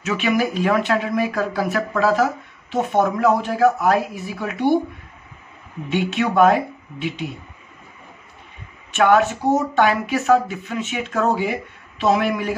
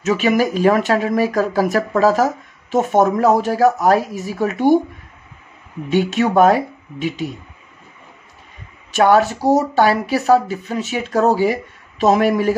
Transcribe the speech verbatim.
जो कि हमने इलेवेंथ स्टैंडर्ड में एक कंसेप्ट पढ़ा था। तो फॉर्मूला हो जाएगा I is equal to D Q by D T. Charge को टाइम के साथ डिफ्रेंशिएट करोगे तो हमें मिलेगा